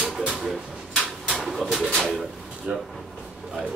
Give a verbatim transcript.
for that reason, because of the higher yep. I O.